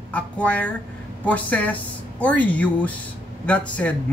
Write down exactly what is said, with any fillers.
acquire, possess, or use that said